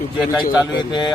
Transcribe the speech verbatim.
जे काही चालू आहे ते